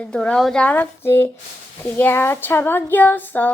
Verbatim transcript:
돌아오지 않았지. 그게 참 한계였어.